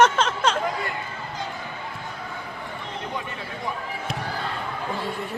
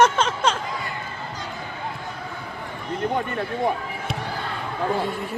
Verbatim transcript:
Vieni qua, vieni, vieni qua.